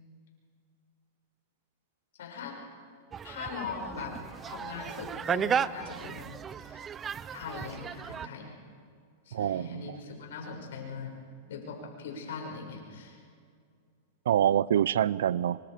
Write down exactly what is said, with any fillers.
Kanika?โอ้อันนี้รู้สึกว่าน่าสนใจมากหรือพวกแบบฟิวชั่นอะไรเงี้ยอ๋อมาฟิวชั่นกันเนาะ